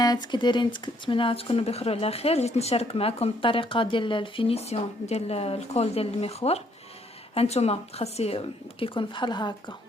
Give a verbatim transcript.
كي دايرين؟ نتمنى تكونوا بخير وعلى خير. جيت نشارك معكم الطريقه ديال الفينيسيون ديال الكول ديال المخور. هانتوما خاص كيكون بحال هكا،